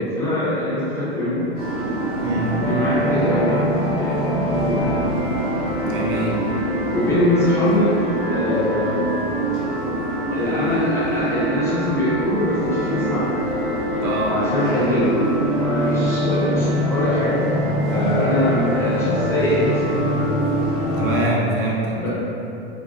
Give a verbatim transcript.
Essa essa pergunta é é mais pesada, eh, é bem porque emocionalmente, eh, ela ela ela deixa saber como você te pensar. Ah, certamente, mas, eh, se puder, ah, ela ela te segue, não é? É